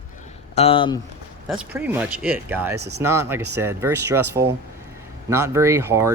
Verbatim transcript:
Um, that's pretty much it, guys. It's not, like I said, very stressful, not very hard.